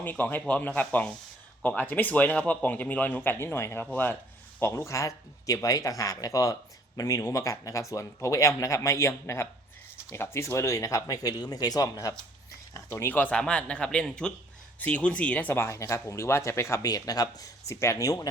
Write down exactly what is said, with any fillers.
มีกล่องให้พร้อมนะครับกล่องกล่องอาจจะไม่สวยนะครับเพราะกล่องจะมีรอยหนูกัดนิดหน่อยนะครับเพราะว่ากล่องลูกค้าเก็บไว้ต่างหากแล้วก็มันมีหนูมากัดนะครับส่วน power amp นะครับไม้เอี่ยมนะครับนี่ครับสวยๆเลยนะครับไม่เคยรื้อไม่เคยซ่อมนะครับตัวนี้ก็สามารถนะครับเล่นชุด สี่คูณสี่ ได้สบายนะครับผมหรือว่าจะไปขับเบสนะครับสิบแปดนิ้ว